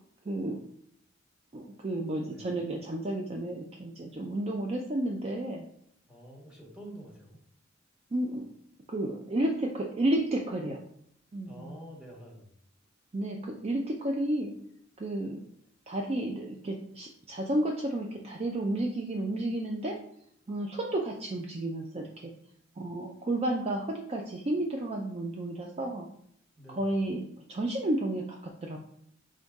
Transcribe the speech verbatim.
그 그 뭐지 저녁에 잠자기 전에 이렇게 이제 좀 운동을 했었는데 어 혹시 어떤 운동하세요? 음 그 엘리티컬 엘리프티컬이요. 음. 아 네 알아요. 네. 그 엘리프티컬이 그 다리를 이렇게 시 자전거처럼 이렇게 다리를 움직이긴 움직이는데 어 손도 같이 움직이면서 이렇게 어 골반과 허리까지 힘이 들어가는 운동이라서 네. 거의 전신 운동에 가깝더라고요.